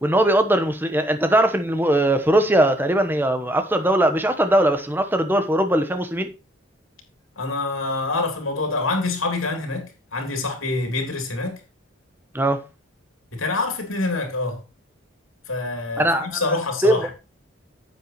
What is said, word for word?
وان هو بيقدر المسلمين. يعني انت تعرف ان الم- آه، في روسيا تقريبا هي اكتر دوله، مش اكتر دوله بس من اكتر الدول في اوروبا اللي فيها مسلمين. انا اعرف الموضوع ده، وعندي صحابي كمان هناك، عندي صاحبي بيدرس هناك. اه. بالتالي اعرف اتنين هناك اه. ف... انا فنفسي انا اروحها شخصيا الصراحه.